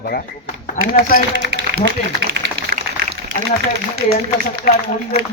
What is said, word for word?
बघा अण्णासाहेब मोठे अण्णासाहेब मोठे यांचा सत्कार